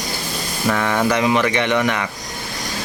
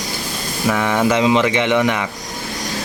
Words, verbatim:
Na ang dami mo regalo, anak.